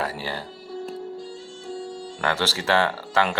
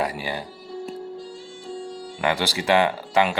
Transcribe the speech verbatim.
Nah terus kita tangkap